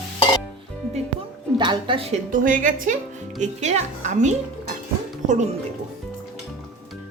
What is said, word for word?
দেখুন ডালটা সেদ্ধ হয়ে গেছে, একে আমি এখন ফোড়ন দেব।